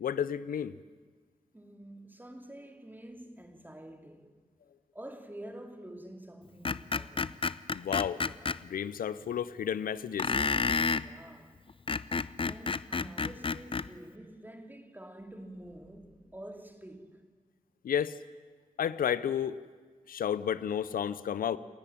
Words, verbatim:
What does it mean? Mm, some say it means anxiety or fear of losing something important. Wow, dreams are full of hidden messages. Yeah. And another says dream is when we can't move or speak. Yes, I try to shout, but no sounds come out.